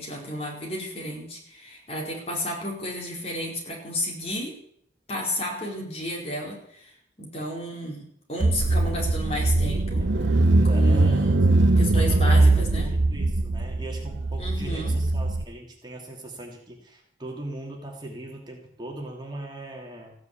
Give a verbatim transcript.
ela tem uma vida diferente, ela tem que passar por coisas diferentes para conseguir passar pelo dia dela. Então, uns acabam gastando mais tempo com questões básicas, né? Isso, né? E acho que um pouco uhum. de rede social, que a gente tem a sensação de que todo mundo tá feliz o tempo todo, mas não é,